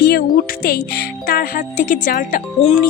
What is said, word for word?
দিয়ে উঠতেই তার হাত থেকে জালটা অমনি